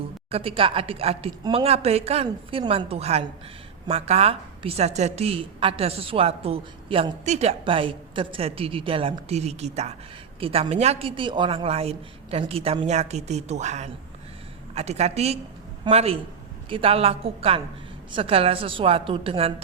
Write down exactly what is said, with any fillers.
ketika adik-adik mengabaikan firman Tuhan, maka bisa jadi ada sesuatu yang tidak baik terjadi di dalam diri kita. Kita menyakiti orang lain dan kita menyakiti Tuhan. Adik-adik, mari kita lakukan segala sesuatu dengan